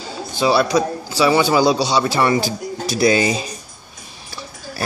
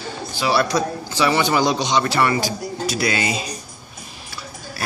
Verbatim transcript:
So I put, so I went to my local Hobby Town today.